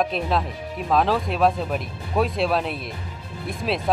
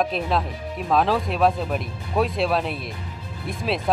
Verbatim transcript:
कहना है कि मानव सेवा से बड़ी कोई सेवा नहीं है। इसमें